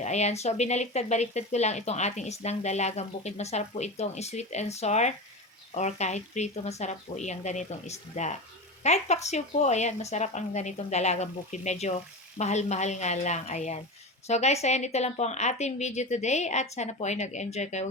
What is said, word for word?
Ayan, so binaliktad-baliktad ko lang itong ating isdang dalagang bukid. Masarap po itong sweet and sour or kahit prito, masarap po iyang ganitong isda. Kahit paksiw po, ayan, masarap ang ganitong dalagang bukid. Medyo mahal-mahal nga lang, ayan. So guys, ayan, ito lang po ang ating video today at sana po ay nag-enjoy kayo.